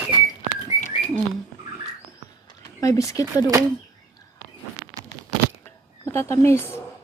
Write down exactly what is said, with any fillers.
Mm. May biscuit pa doon. Matatamis.